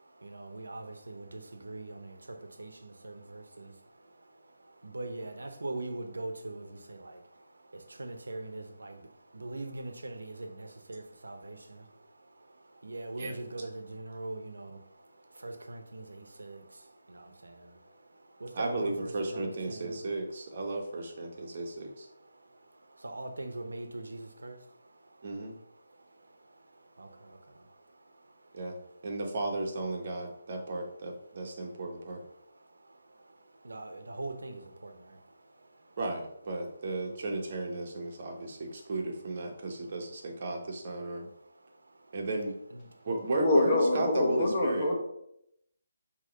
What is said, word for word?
You know, we obviously would disagree on the interpretation of certain verses. But yeah, that's what we would go to if we say, like, is Trinitarianism, like, believing in the Trinity, is it necessary for salvation? Yeah, we yeah. would go to the general, you know, First Corinthians eight six, you know what I'm saying? What's I believe in First Corinthians eight six. I love First Corinthians eight six. So all things were made through Jesus Christ? Mm-hmm. Okay, okay. Yeah, and the Father is the only God. That part, that that's the important part. No, the whole thing is important, right? Right, but the Trinitarianism is obviously excluded from that because it doesn't say God the Son, or and then where where, where is God the Holy Spirit?